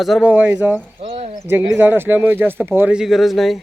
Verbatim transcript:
बाजारभाव आहे याचा, जंगली झाड असल्यामुळे जास्त फवारण्याची गरज नाही.